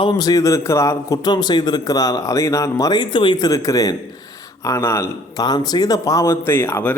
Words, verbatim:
பாவம் செய்திருக்கிறார், குற்றம் செய்திருக்கிறார், அதை நான் மறைத்து வைத்திருக்கிறேன். ஆனால் தான் செய்த பாவத்தை அவரே